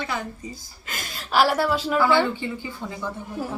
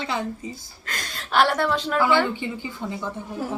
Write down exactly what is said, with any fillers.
কাঁদতিস আলাদা বসানোর পর লুকিয়ে লুকিয়ে ফোনে কথা বলতাম